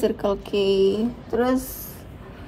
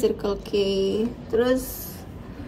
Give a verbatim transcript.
Circle K. Terus